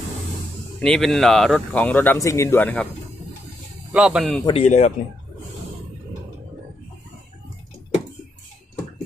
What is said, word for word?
อันนี้เป็นรถของรถดัมซิ่งดินด่วนนะครับรอบมันพอดีเลยครับนี่